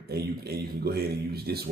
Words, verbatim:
and you and you can go ahead and use this one.